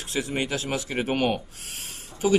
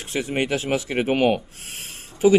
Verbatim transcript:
説明いたしますけれども、特に